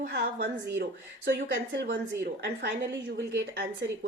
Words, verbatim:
have one zero, so you cancel one zero and finally you will get answer equal